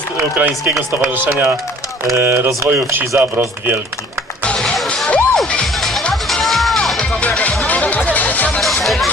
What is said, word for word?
Ukraińskiego Stowarzyszenia Rozwoju Wsi Zabrost Wielki.